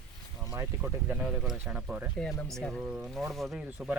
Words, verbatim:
ಮಾಹಿತಿ ಕೊಟ್ಟಿದ್ದು ಧನ್ಯವಾದಗಳು ಶರಣಪ್ಪ ಅವರೇ. ನಮಸ್ಕಾರ. ನೀವು ನೋಡ್ಬೋದು ಇದು ಸುಬ್ಬ